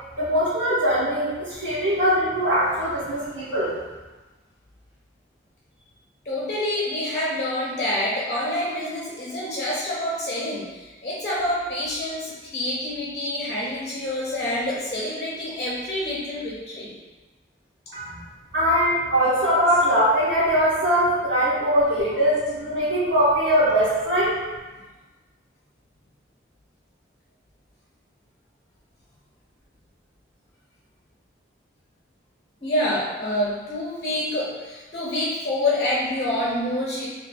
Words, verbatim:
Emotional journey is shaping us into actual business people. Totally, we have learned that online business isn't just about selling. It's about patience, creativity, handling cheers, and celebrating every little victory. And also about laughing at yourself, crying over latest, making coffee your best friend. Yeah, uh, two week, two week four and beyond, more